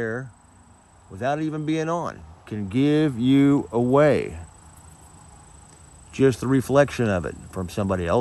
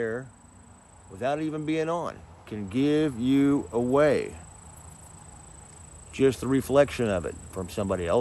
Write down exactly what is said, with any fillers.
here without even being on can give you away. Just the reflection of it from somebody else.